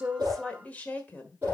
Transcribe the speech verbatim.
still slightly shaken.